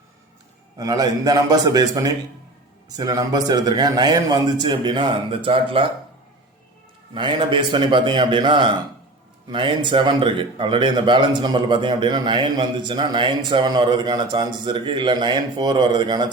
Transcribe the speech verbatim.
அதனால் இந்த நம்பர்ஸை பேஸ் பண்ணி சில நம்பர்ஸ் எடுத்திருக்கேன். நயன் வந்துச்சு அப்படின்னா இந்த சார்ட்டில் நயனை பேஸ் பண்ணி பார்த்தீங்க அப்படின்னா நைன் செவன் இருக்குது. ஆல்ரெடி இந்த பேலன்ஸ் நம்பரில் பார்த்தீங்க அப்படின்னா நைன் வந்துச்சுன்னா நைன் செவன் வர்றதுக்கான சான்சஸ் இருக்குது, இல்லை நைன் ஃபோர் வர்றதுக்கான